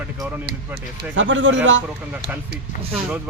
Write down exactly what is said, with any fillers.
గౌరవనీయులైనటువంటి SI గారిని కలిసి ఈరోజు